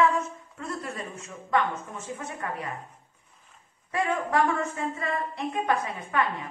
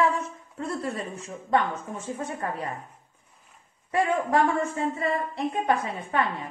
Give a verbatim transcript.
Produtos de luxo, vamos, como se fose caviar. Pero vámonos centrar en que pasa en España.